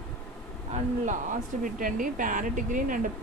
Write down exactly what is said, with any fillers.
and last bit అండి parrot green and